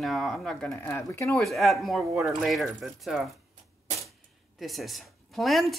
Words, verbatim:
No, I'm not going to add. We can always add more water later, but uh, this is plenty.